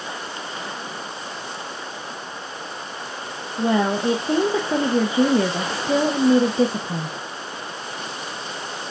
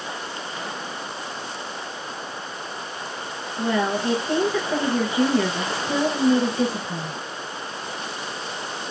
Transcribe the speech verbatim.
Well, it seems that some of your juniors are still in need of discipline.